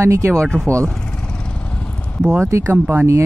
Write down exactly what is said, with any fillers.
पानी के वाटरफॉल, बहुत ही कम पानी है।